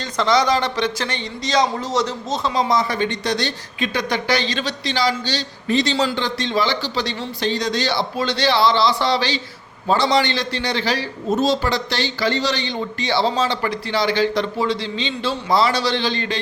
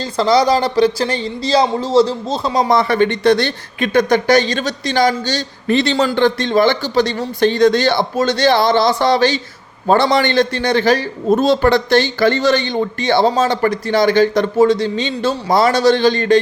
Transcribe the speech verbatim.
சனாதன பிரச்சனை இந்தியா முழுவதும் பூகம்பமாக வெடித்தது. கிட்டத்தட்ட இருபத்தி நான்கு நீதிமன்றத்தில் வழக்கு பதிவும் செய்தது. அப்பொழுதே ஆ ராசாவை வடமாநிலத்தினர்கள் உருவப்படத்தை கழிவறையில் ஒட்டி அவமானப்படுத்தினார்கள். தற்பொழுது மீண்டும் மாணவர்களிடையே